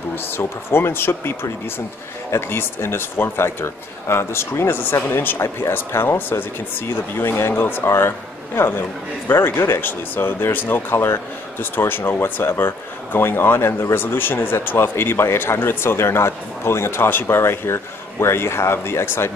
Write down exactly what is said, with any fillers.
boost. So performance should be pretty decent, at least in this form factor. Uh, the screen is a seven inch I P S panel, so as you can see, the viewing angles are yeah, they're very good actually. So there's no color distortion or whatsoever going on, and the resolution is at twelve eighty by eight hundred, so they're not pulling a Toshiba right here where you have the Excite